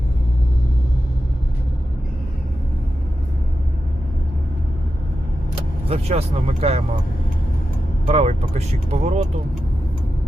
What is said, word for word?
Завчасно вмикаємо правий показчик повороту.